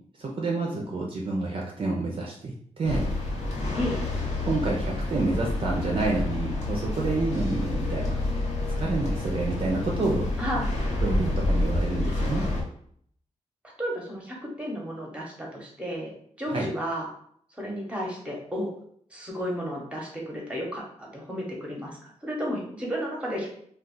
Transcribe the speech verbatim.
そこでまずこう自分がひゃくてんを目指していって、で今回ひゃくてん目指したんじゃないのに、もうそこでいいのにみたいな、疲れないそれみたいなことをはい。同僚とかも言われるんですよね。例えばそのひゃくてんのものを出したとして、上はい。司はそれに対して、「お、すごいものを出してくれた、良かった」って褒めてくれますか？それとも自分の中でひ